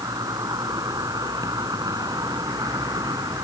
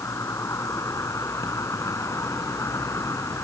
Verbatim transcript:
(no speech)